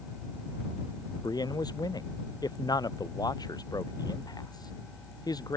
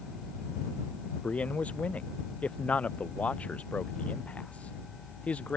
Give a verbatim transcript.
Brienne was winning, if none of the Watchers broke the impasse. His